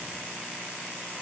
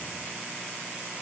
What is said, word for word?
(no speech)